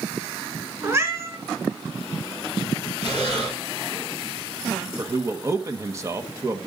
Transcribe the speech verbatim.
For who will open himself to a